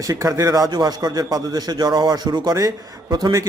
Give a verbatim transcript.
শিক্ষার্থীরা রাজু ভাস্কর্যের পাদদেশে জড়ো হওয়া শুরু করে। প্রথমে